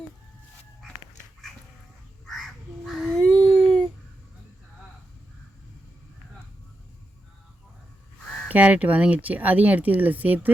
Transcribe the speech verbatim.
carrot வதங்கிடுச்சு, அதையும் எடுத்து இதில் சேர்த்து